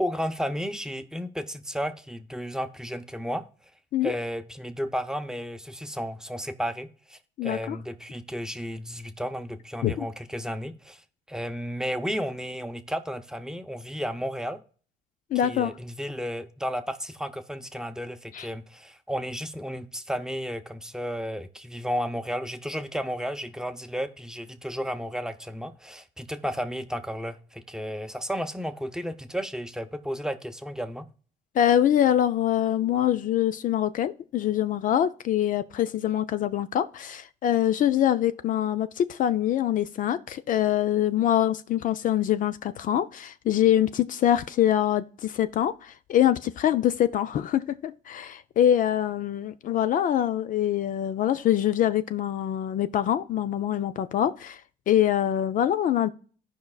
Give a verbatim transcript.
grande famille. J'ai une petite sœur qui est deux ans plus jeune que moi. Mhm. Euh, puis mes deux parents, mais ceux-ci sont, sont séparés euh, D'accord. depuis que j'ai dix-huit ans, donc depuis environ quelques années. Euh, mais oui, on est, on est quatre dans notre famille. On vit à Montréal, qui est D'accord. une ville euh, dans la partie francophone du Canada, là. Fait que euh, on est juste, on est une petite famille euh, comme ça euh, qui vivons à Montréal. J'ai toujours vécu à Montréal, j'ai grandi là, puis je vis toujours à Montréal actuellement. Puis toute ma famille est encore là. Fait que euh, ça ressemble à ça de mon côté, là. Puis toi, je, je t'avais pas posé la question également. Euh, oui, alors euh, moi je suis marocaine, je vis au Maroc et euh, précisément à Casablanca. Euh, je vis avec ma, ma petite famille, on est cinq. Euh, moi, en ce qui me concerne, j'ai vingt-quatre ans. J'ai une petite sœur qui a dix-sept ans et un petit frère de sept ans. Et euh, voilà, et euh, voilà, je, je vis avec ma, mes parents, ma maman et mon papa. Et euh, voilà, on a